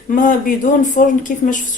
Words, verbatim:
ما بدون فرن كيف ما شفتوا